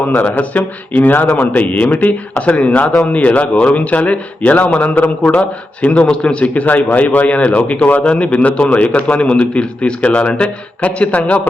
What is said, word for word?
ఉన్న రహస్యం, ఈ నినాదం అంటే ఏమిటి, అసలు ఈ నినాదాన్ని ఎలా గౌరవించాలి, ఎలా మనందరం కూడా హిందూ ముస్లిం సిక్కి సాయి భాయి భాయి అనే లౌకికవాదాన్ని, భిన్నత్వంలో ఏకత్వాన్ని ముందుకు తీసుకెళ్లాలంటే ఖచ్చితంగా